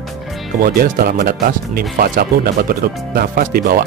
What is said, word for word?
Kemudian setelah menetas, nimfa capung dapat bernafas di bawah